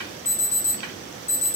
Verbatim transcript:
(no speech)